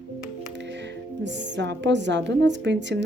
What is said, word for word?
позаду на спинці.